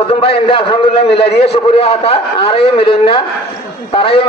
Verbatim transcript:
প্রথমবার এমনি আলহামদুলিল্লাহ মিলাই দিয়ে শুকরিয়া হাতা আর এই মিলুন না তারাই